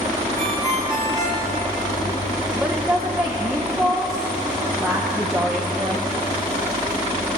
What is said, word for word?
But it doesn't make you false, laughed the joyous one.